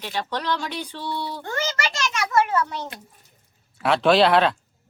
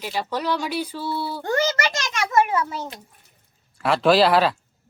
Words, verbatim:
બટેટા ફોલવા મળીશું. હું બટેટા ફોલવા માંડી. હા ધોયા હારા.